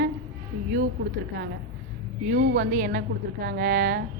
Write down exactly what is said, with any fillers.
u கொடுத்துருக்காங்க. u வந்து என்ன கொடுத்துருக்காங்க?